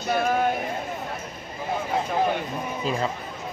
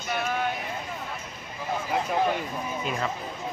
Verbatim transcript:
จริงครับ